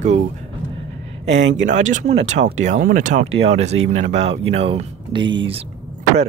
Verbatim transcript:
School. And, you know, I just want to talk to y'all. I want to talk to y'all this evening about, you know, these